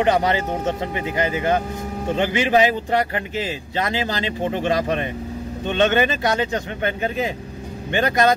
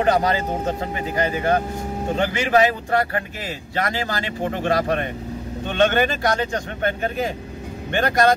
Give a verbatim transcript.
हमारे दूरदर्शन पे दिखाई देगा। तो रघुवीर भाई उत्तराखंड के जाने माने फोटोग्राफर हैं, तो लग रहे ना काले चश्मे पहन करके। मेरा काला